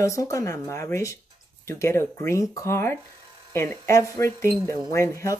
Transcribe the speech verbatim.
also gonna marriage to get a green card and everything that went help